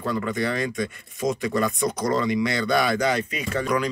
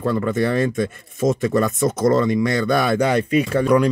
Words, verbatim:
quando praticamente fotte quella zoccolona di merda, dai dai ficca